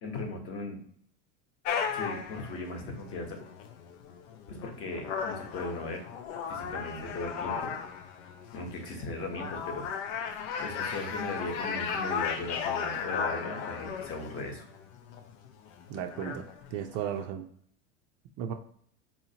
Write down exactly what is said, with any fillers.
en remoto en, se construye más esta confianza. Pues porque no se puede uno ver físicamente todo el tiempo, aunque existen herramientas, pero eso solo generaría como una incomodidad de la gente que se aburre de eso. De acuerdo, tienes toda la razón.